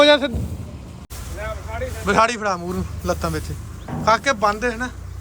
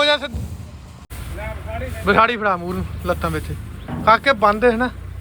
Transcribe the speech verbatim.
ਵਿਛਾੜੀ ਫੜਾ ਮੂੰਹ ਨੂੰ ਲੱਤਾਂ ਵਿੱਚ ਕਾਕੇ ਬੰਦ ਹੈ ਨਾ।